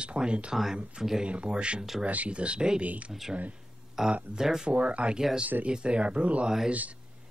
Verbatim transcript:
point in time from getting an abortion to rescue this baby. That's right. Uh, therefore, I guess that if they are brutalized